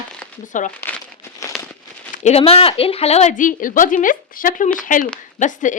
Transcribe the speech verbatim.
بصراحه. يا جماعه ايه الحلاوه دي؟ البادي ميست شكله مش حلو بس